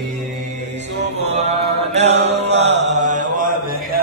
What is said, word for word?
subhanallah.